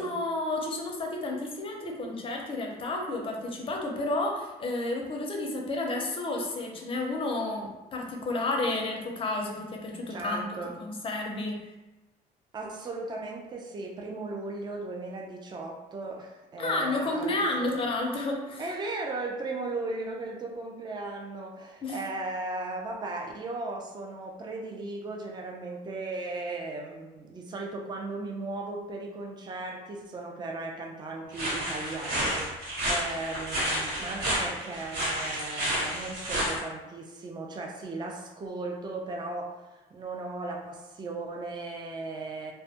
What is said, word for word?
Ci sono stati tantissimi altri concerti in realtà a cui ho partecipato, però eh, ero curiosa di sapere adesso se ce n'è uno particolare nel tuo caso che ti è piaciuto tanto, che Certo. conservi. Assolutamente sì, primo luglio duemiladiciotto. Ah, il mio eh, compleanno tra l'altro. È vero, è il primo luglio che è il tuo compleanno. Eh, vabbè, io sono prediligo generalmente, mm, di solito quando mi muovo per i concerti sono per cantanti italiani. Ehm, anche perché non seguo tantissimo, cioè sì, l'ascolto, però non ho la passione